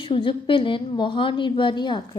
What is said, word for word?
সুযোগ পেলেন মহানির্বাণী আঁকা।